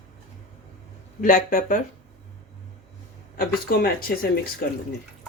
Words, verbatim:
Black pepper. अब इसको मैं अच्छे से मिक्स कर लूँगी।